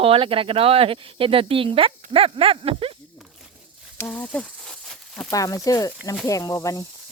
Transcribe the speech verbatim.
พอแล้วกระกระดอเห็นแต่ตีงแบบแบบแบบปลาตัวเอาปลามาเชื่อน้ำแข็งบ่วันนี้